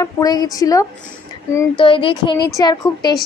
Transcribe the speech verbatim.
পুড়ে গেছিলো। তো এদিকে খেয়ে নিচ্ছে আর খুব টেস্টি